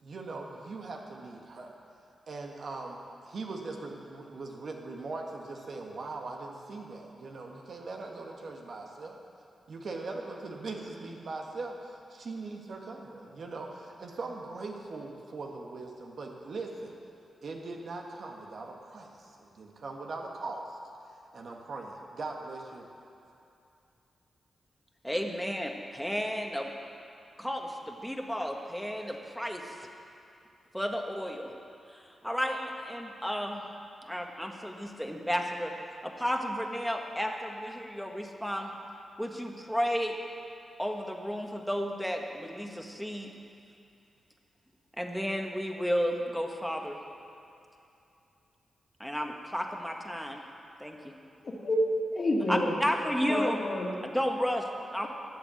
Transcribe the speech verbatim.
you know, you have to meet her. And um, he was just re was with remarks and just saying, wow, I didn't see that. You know, you can't let her go to church by herself. You can't let her go to the business meeting by herself. She needs her covering, you know. And so I'm grateful for the wisdom. But listen, it did not come without a price. It didn't come without a cost. And I'm praying. God bless you. Amen. Paying the cost to beat the ball, paying the price for the oil. All right, and um, I'm so used to Ambassador. Apostle Vernell, after we hear your response, would you pray over the room for those that release a seed? And then we will go farther. And I'm clocking my time. Thank you. I'm not for you. Don't rush. I'm